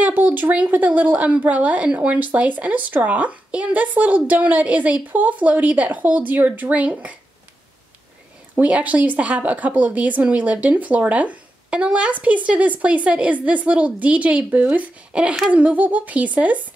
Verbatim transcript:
Apple drink with a little umbrella, an orange slice, and a straw. And this little donut is a pool floaty that holds your drink. We actually used to have a couple of these when we lived in Florida. And the last piece to this playset is this little D J booth, and it has movable pieces.